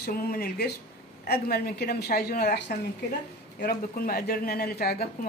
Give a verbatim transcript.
من الجسم اجمل من كده، مش عايزينه احسن من كده. يا رب يكون مقدرنا نالت اعجابكم.